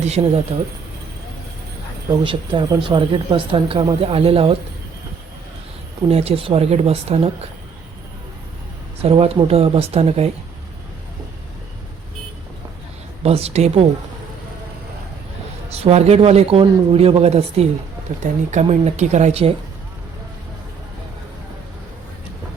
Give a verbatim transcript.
दिशेने जात आहोत. बघू शकता आपण स्वारगेट बसस्थानकामध्ये आलेलो आहोत. पुण्याचे स्वारगेट बसस्थानक सर्वात मोठं बसस्थानक आहे. Bus depot. स्वारगेटवाले कोण व्हिडिओ बघत असतील तर त्यांनी कमेंट नक्की करायची आहे.